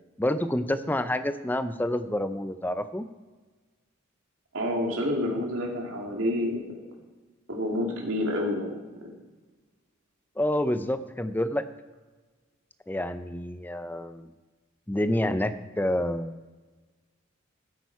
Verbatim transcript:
برضه كنت اسمع عن حاجه اسمها مثلث برمودا، تعرفه؟ اه، مثلث برمودا ده كان حواليه غموض كبير أوي يعني. اه بالظبط، كان بيقول لك يعني آم، الدنيا هناك